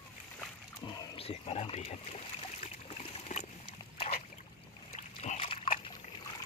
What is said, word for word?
เสียงมาด้านปีครับ